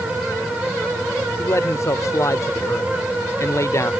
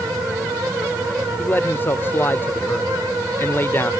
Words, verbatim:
He let himself slide to the earth and lay down.